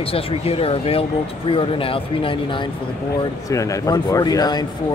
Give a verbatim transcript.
Accessory kit are available to pre-order now. three ninety-nine for the board. three ninety-nine for the board. one forty-nine for